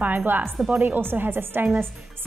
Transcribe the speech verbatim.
Fire glass. The body also has a stainless